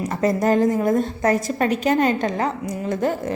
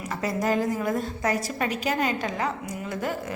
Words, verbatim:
അപ്പോൾ എന്തായാലും നിങ്ങളിത് തയ്ച്ച് പഠിക്കാനായിട്ടല്ല, നിങ്ങളിത്